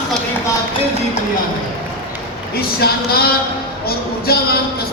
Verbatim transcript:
सभी बातें जीत लिया है। इस शानदार और ऊर्जावान